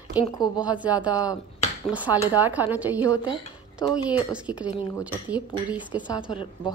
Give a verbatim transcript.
इनको बहुत ज़्यादा मसालेदार खाना चाहिए होता है, तो ये उसकी क्रेविंग हो जाती है पूरी इसके साथ और बहुत